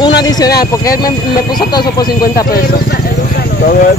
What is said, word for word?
Un adicional, porque él me, me puso todo eso por cincuenta pesos. Todo